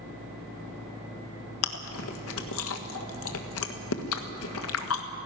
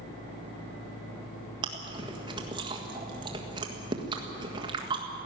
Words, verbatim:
(no speech)